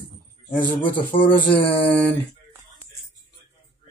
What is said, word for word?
As with the photos in